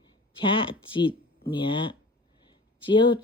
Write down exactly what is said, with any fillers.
ฉะจิตเมียเจียว